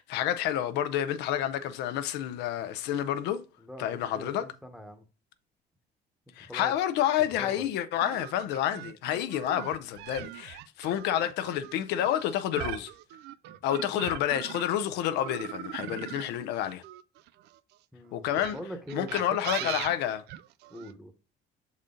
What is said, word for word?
في حاجات حلوه برضو. يا بنت حضرتك عندها كام سنه؟ نفس ال- السن برضو لا بتاع ابن ستين سبعين حضرتك؟ سنة يا عم. ح- خلاص برضو عادي هيجي اتخرج. معاه يا فندم، عادي هيجي معاه برضو صدقني. فممكن حضرتك تاخد البينك دوت وتاخد الروز، او تاخد ال- بلاش، خد الروز وخد الابيض يا فندم، هيبقى الاتنين حلوين قوي عليها. مم. طب وكمان بقول لك ايه، ما ممكن اقول تاخدش. لحضرتك على حاجه. قول قول.